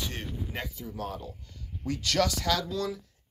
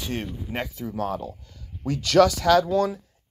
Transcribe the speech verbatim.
to neck through model. We just had one